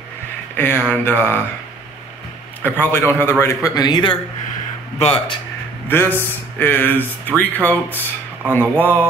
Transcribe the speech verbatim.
And uh, I probably don't have the right equipment either, but this is three coats on the wall.